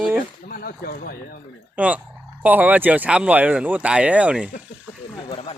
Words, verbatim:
น้ำมันเอาเจียวหน่อยเอามือเนาะพ่อคอยว่าเจียวช้ำหน่อยเลยนู้ตายแล้วนี่